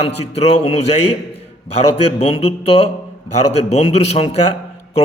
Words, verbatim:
মানচিত্র অনুযায়ী ভারতের বন্ধুত্ব ভারতের বন্ধুর সংখ্যা